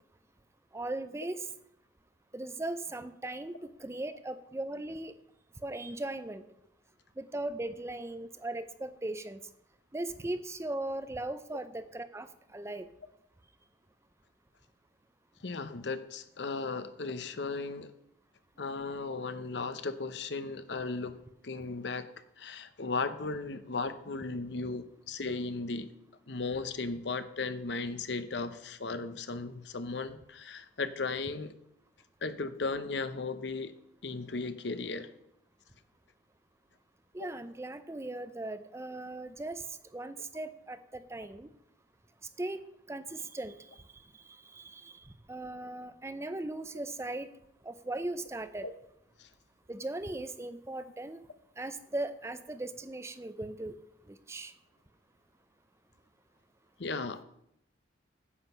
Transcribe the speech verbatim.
Always reserve some time to create a purely for enjoyment without deadlines or expectations. This keeps your love for the craft alive. Yeah, that's uh, reassuring. Uh, one last question. Uh, looking back, what would what would you say in the most important mindset of for some someone uh, trying uh, to turn a hobby into a career? Yeah, I'm glad to hear that. Uh, just one step at the time. Stay consistent uh, and never lose your sight of why you started. The journey is important as the as the destination you're going to reach. Yeah,